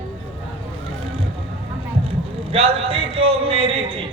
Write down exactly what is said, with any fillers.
गलती तो मेरी थी।